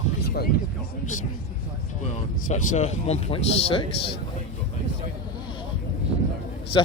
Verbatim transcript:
So that's uh, one point six.